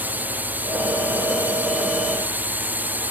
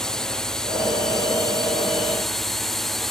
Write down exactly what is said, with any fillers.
(no speech)